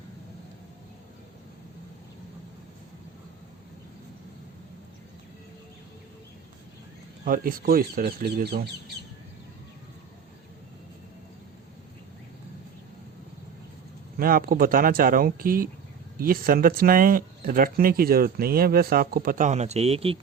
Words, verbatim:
और इसको इस तरह से लिख देता हूँ। मैं आपको बताना चाह रहा हूँ कि ये संरचनाएं रटने की ज़रूरत नहीं है, बस आपको पता होना चाहिए कि